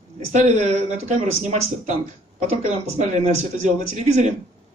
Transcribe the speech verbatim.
И стали на эту камеру снимать этот танк. Потом, когда мы посмотрели на все это дело на телевизоре,